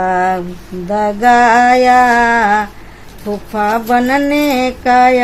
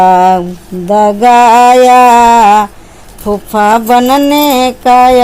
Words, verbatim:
दगाया फूफा बनने का